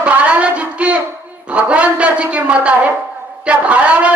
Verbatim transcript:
बाळाला जितकी भगवंताची किंमत आहे त्या भाळावर